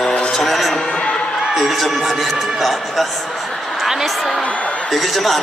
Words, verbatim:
어, 전에는 얘기를 좀 많이 했던가? 내가 안 했어요. 얘기를 좀 안